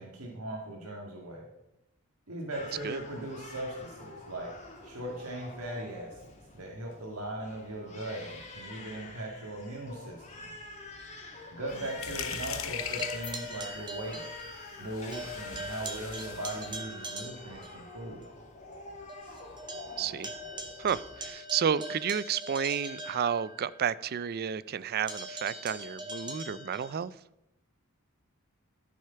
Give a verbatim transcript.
and keep harmful germs away. These bacteria produce substances like short-chain fatty acids that help the lining of your gut and even impact your immune system. Gut bacteria can also affect things like your weight, mood, and how well your body uses nutrients from food. See? Huh. So could you explain how gut bacteria can have an effect on your mood or mental health?